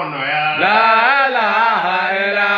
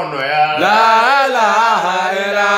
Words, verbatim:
No, yeah. La, la, la.